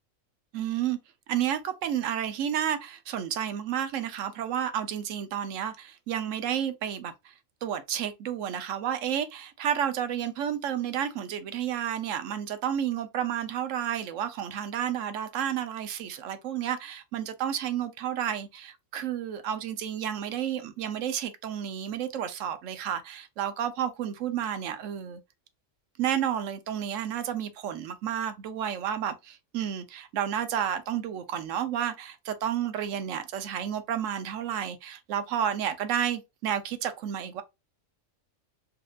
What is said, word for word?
อืมอันเนี้ยก็เป็นอะไรที่น่าสนใจมากๆเลยนะคะเพราะว่าเอาจริงๆตอนเนี้ยยังไม่ได้ไปแบบตรวจเช็กดูอะนะคะว่าเอ๊ะถ้าเราจะเรียนเพิ่มเติมในด้านของจิตวิทยาเนี่ยมันจะต้องมีงบประมาณเท่าไรหรือว่าของทางด้านอ่า Data Analysis อะไรพวกเนี้ยมันจะต้องใช้งบเท่าไรคือเอาจริงๆยังไม่ได้ยังไม่ได้เช็กตรงนี้ไม่ได้ตรวจสอบเลยค่ะแล้วก็พอคุณพูดมาเนี่ยเออแน่นอนเลยตรงเนี้ยน่าจะมีผลมากๆด้วยว่าแบบอืม เราน่าจะต้องดูก่อนเนาะว่าจะต้องเรียนเนี่ยจะใช้งบประมาณเท่าไรแล้วพอเนี่ยก็ได้แนวคิดจากคุณมาอีกว่า